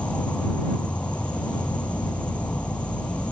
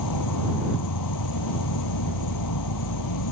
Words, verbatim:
(no speech)